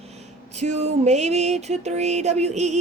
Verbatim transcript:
two, maybe to three W E E.